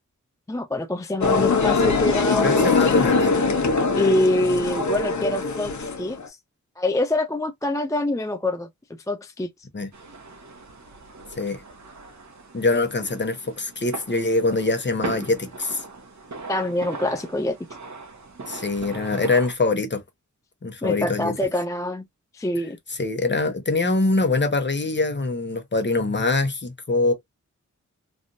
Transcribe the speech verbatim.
No me acuerdo cómo se llamaban los pasos que jugábamos. Y bueno, que era Fox Kids. Ahí, ese era como el canal de anime, me acuerdo. El Fox Kids. Sí. Sí. Yo no alcancé a tener Fox Kids, yo llegué cuando ya se llamaba Jetix. También un clásico, Jetix. Sí, era, era mi favorito. Mi Me favorito encantaba ese Jetix. canal. Sí. Sí, era, tenía una buena parrilla con los padrinos mágicos.